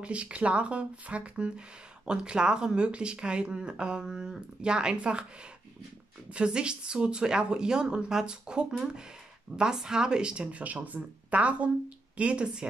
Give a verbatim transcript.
wirklich klare Fakten und klare Möglichkeiten, ähm, ja, einfach für sich zu, zu eruieren und mal zu gucken, was habe ich denn für Chancen. Darum geht es jetzt.